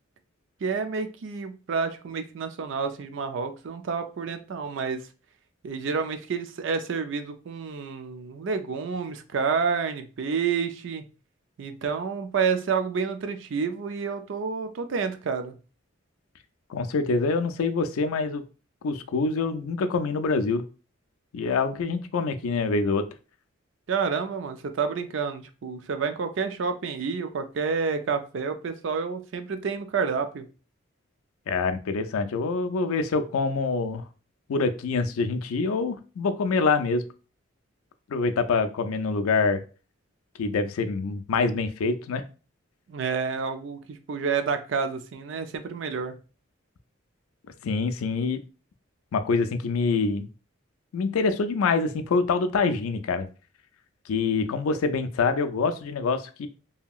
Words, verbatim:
Que é meio que prático, meio que nacional, assim, de Marrocos, eu não tava por dentro não, mas eh, geralmente que eles é servido com legumes, carne, peixe, então parece ser algo bem nutritivo e eu tô, tô dentro, cara. Com certeza. Eu não sei você, mas o cuscuz eu nunca comi no Brasil. E é algo que a gente come aqui, né, vez ou outra. Caramba, mano, você tá brincando, tipo, você vai em qualquer shopping aí, ou qualquer café, o pessoal eu sempre tem no cardápio. É interessante. Eu vou, vou ver se eu como por aqui antes de a gente ir ou vou comer lá mesmo. Aproveitar para comer num lugar que deve ser mais bem feito, né? É algo que, tipo, já é da casa, assim, né? É sempre melhor. Sim, sim. E uma coisa assim que me, me interessou demais assim foi o tal do tagine, cara. Que, como você bem sabe, eu gosto de negócio que